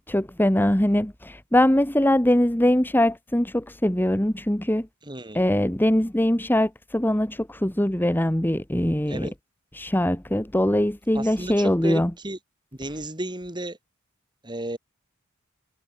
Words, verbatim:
Çok fena. Hani ben mesela Denizdeyim şarkısını çok seviyorum. Çünkü Hmm, e, Denizdeyim şarkısı bana çok huzur veren bir e, evet. şarkı. Dolayısıyla Aslında şey çok oluyor. garip ki denizdeyim de